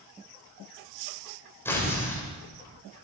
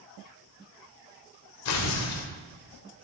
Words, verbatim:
(no speech)